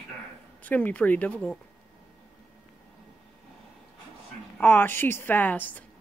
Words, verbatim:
It's gonna be pretty difficult. Ah, she's fast.